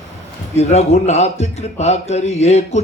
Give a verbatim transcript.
कि रघुनाथ कृपा करिए कुछ